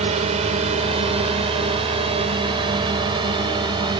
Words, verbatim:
(no speech)